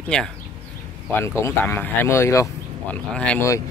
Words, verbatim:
nha. Hoành cũng tầm hai mươi luôn, hoành khoảng hai mươi.